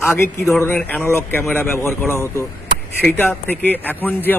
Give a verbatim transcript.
আগে কি ধরনের অ্যানালগ ক্যামেরা ব্যবহার করা হতো, সেটা থেকে এখন যে